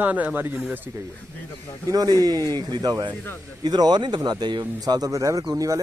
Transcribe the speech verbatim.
हमारी यूनिवर्सिटी का ही है, इन्होंने खरीदा हुआ है। इधर और नहीं दफनाते, मिसाल तौर पर रहबर कॉलोनी वाले